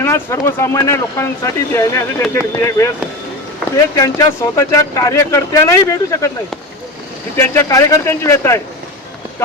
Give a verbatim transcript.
सर्वसामान्य लोकांसाठी देण्यासाठी वेळ ते त्यांच्या स्वतःच्या कार्यकर्त्यांनाही भेटू शकत नाही. ही त्यांच्या कार्यकर्त्यांची व्यथा आहे.